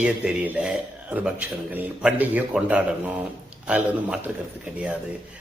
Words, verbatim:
தெரியல, அது பக்ஷங்கள் பண்டிகையை கொண்டாடணும், அதில் வந்து மாற்று கருத்து கிடையாது.